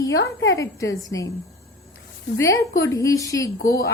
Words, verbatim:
your character's name. Where could he she go